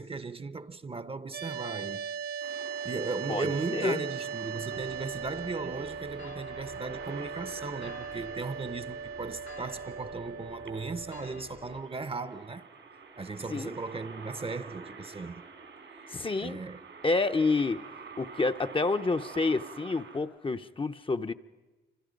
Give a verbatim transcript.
que a gente não está acostumado a observar aí. E é, é Pode muita área ser. de estudo. Você tem a diversidade biológica e depois tem a diversidade de comunicação, né? Porque tem organismo que pode estar se comportando como uma doença, mas ele só está no lugar errado, né? A gente só precisa Sim, colocar ele no lugar certo, tipo assim. sim. É, e o que até onde eu sei, assim, um pouco que eu estudo sobre